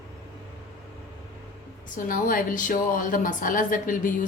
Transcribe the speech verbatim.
So now I will show all the masalas that will be used.